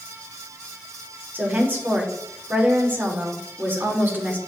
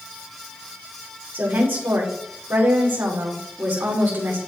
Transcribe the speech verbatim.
So henceforth, Brother Anselmo was almost domesticated.